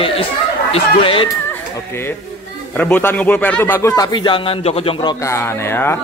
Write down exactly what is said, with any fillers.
Is is great. Oke. Okay. Rebutan ngumpul P R tuh bagus, tapi jangan jongkok-jongkrokan ya.